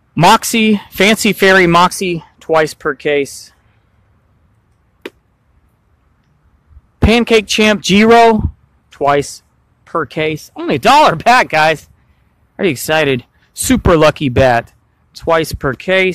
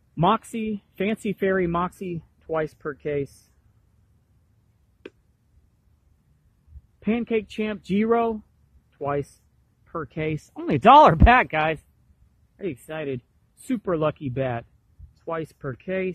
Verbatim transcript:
Moxie, Fancy Fairy Moxie, twice per case. Pancake Champ Giro, twice per case. Only a dollar back, guys. Pretty excited. Super Lucky Bat, twice per case.